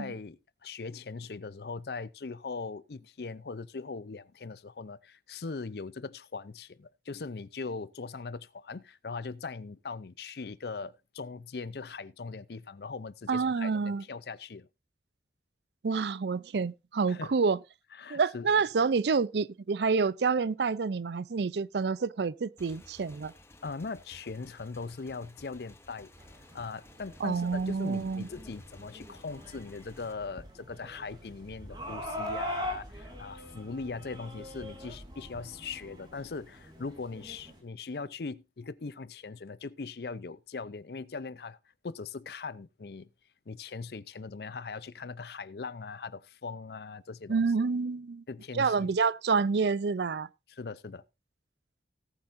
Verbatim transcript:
在学潜水的时候，在最后一天或者是最后两天的时候呢，是有这个船潜的，就是你就坐上那个船，然后它就载你到你去一个中间，就是海中间的地方，然后我们直接从海中间跳下去了。哇，我天，好酷哦！那那个时候你就还有教练带着你吗？还是你就真的是可以自己潜了？呃，那全程都是要教练带。啊、呃，但但是呢， oh. 就是你你自己怎么去控制你的这个这个在海底里面的呼吸啊、啊浮力啊这些东西，是你必须必须要学的。但是如果你你需要去一个地方潜水呢，就必须要有教练，因为教练他不只是看你你潜水潜的怎么样，他还要去看那个海浪啊、它的风啊这些东西，嗯、就天气。教人比较专业是吧？是的，是的。